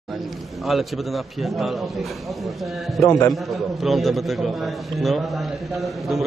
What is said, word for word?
Ale cię będę napierdalał. Prądem? Prądem do tego. No.